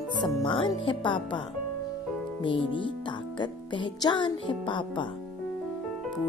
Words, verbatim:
सम्मान है पापा, मेरी ताकत पहचान है पापा।